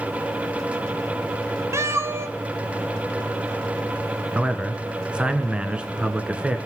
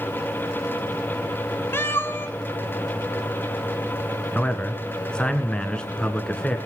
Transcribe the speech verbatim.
However, Simon managed the public affairs.